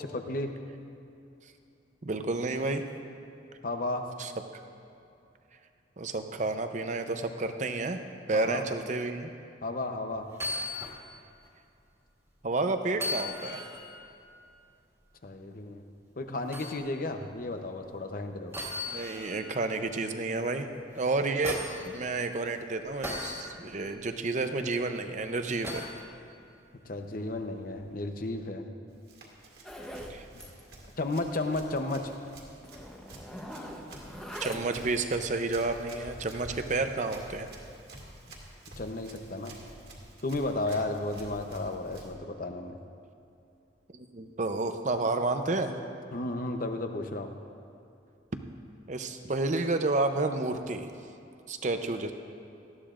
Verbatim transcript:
चिपकली। बिल्कुल नहीं भाई। हवा। सब सब खाना पीना ये तो सब करते ही हैं, पैर हवा। हैं चलते हुए हैं। हवा हवा। हवा का पेट कहाँ होता है? अच्छा ये भी नहीं। कोई खाने की चीज़ है क्या, ये बताओ बस, थोड़ा सा हिंट दो। नहीं ये खाने की चीज़ नहीं है भाई। और ये मैं एक और हिंट देता हूँ, इस- ये जो चीज़ है इसमें जीवन नहीं है, निर्जीव है। अच्छा जीवन नहीं है, निर्जीव है। चम्मच चम्मच चम्मच। चम्मच भी इसका सही जवाब नहीं है। चम्मच के पैर कहाँ होते हैं? चल नहीं सकता ना। तुम ही बताओ यार, बहुत दिमाग खराब हो रहा है इसमें तो बताने में। तो उतना हार मानते हैं। हम्म हम्म, तभी तो पूछ रहा हूँ। इस पहेली का जवाब है मूर्ति, स्टैचू।